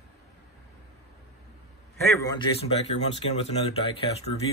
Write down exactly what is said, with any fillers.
Hey everyone, Jason back here once again with another diecast review.